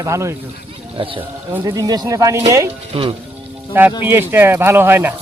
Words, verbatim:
ভালো হয়েছে। আচ্ছা, এবং যদি মেশিনে পানি নেই তার পিএইচটা ভালো হয় না।